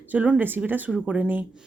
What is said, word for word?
চলুন রেসিপিটা শুরু করে নিই।